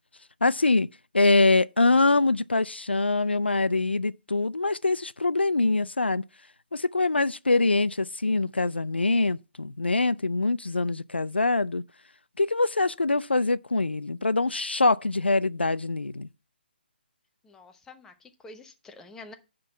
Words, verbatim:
Assim, é, amo de paixão meu marido e tudo, mas tem esses probleminhas, sabe? Você, como é mais experiente assim no casamento, né? Tem muitos anos de casado. O que que você acha que eu devo fazer com ele para dar um choque de realidade nele? Nossa, Má, que coisa estranha, né?